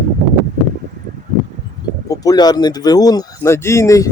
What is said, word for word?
Популярний двигун, надійний.